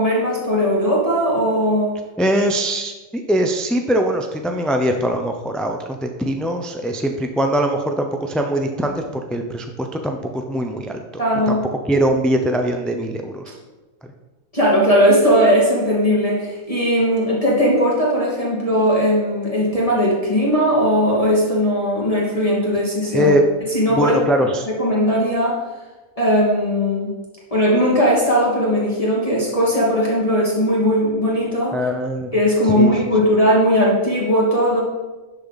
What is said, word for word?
Mover más por Europa o...? Eh, sí, eh, sí, pero bueno, estoy también abierto a lo mejor a otros destinos, eh, siempre y cuando a lo mejor tampoco sean muy distantes, porque el presupuesto tampoco es muy, muy alto. Claro. Tampoco quiero un billete de avión de mil euros. ¿Vale? Claro, claro, esto es entendible. ¿Y te, te importa, por ejemplo, em, el tema del clima o, o esto no, no influye en tu decisión? Eh, Si no, bueno, claro. bueno, recomendaría... em, bueno, nunca he estado, pero me dijeron que Escocia, por ejemplo, es muy, muy bonito, Ah, que es como sí, muy sí, sí. cultural, muy antiguo, todo.